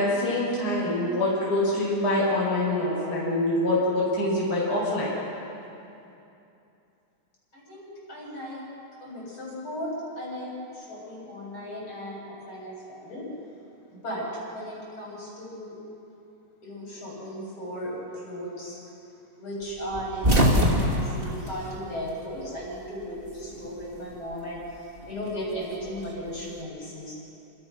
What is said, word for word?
At the same time, what clothes do you buy online and offline, and do what what things you buy offline? I like a mix of both. I like shopping online and offline as well. But when it comes to you know shopping for clothes which are heavy and say party wear clothes, I need to go to the store with my mom and you know get everything materializes.